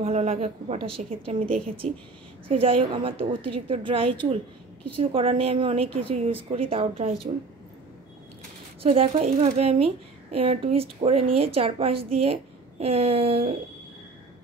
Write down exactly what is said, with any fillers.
ভালো লাগে খোপাটা, সেক্ষেত্রে আমি দেখেছি। সো যাই হোক, আমার তো অতিরিক্ত ড্রাই চুল, কিছু করার নেই, আমি অনেক কিছু ইউজ করি তাও ড্রাই চুল। সো দেখো এইভাবে আমি টুইস্ট করে নিয়ে চারপাশ দিয়ে